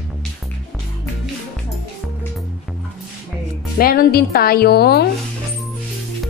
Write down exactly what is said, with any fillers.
Meron din tayong